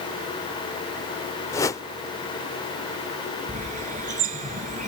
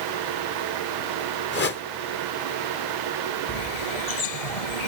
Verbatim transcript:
(no speech)